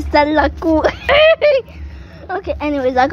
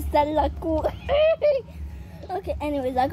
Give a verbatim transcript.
Salah aku. Okay, anyways, I